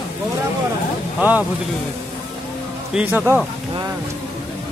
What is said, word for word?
हाँ बुझलु पीस तो।